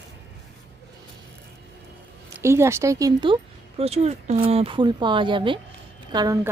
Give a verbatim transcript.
এই গাছটায় কিন্তু প্রচুর ফুল পাওয়া যাবে, কারণ